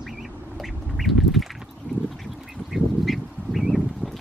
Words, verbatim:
(no speech)